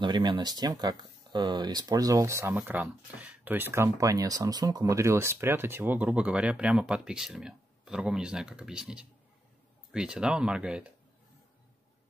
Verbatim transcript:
одновременно с тем, как э, использовал сам экран. То есть компания Samsung умудрилась спрятать его, грубо говоря, прямо под пикселями. По-другому не знаю, как объяснить. Видите, да, он моргает?